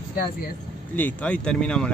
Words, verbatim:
Gracias. Listo, ahí terminamos la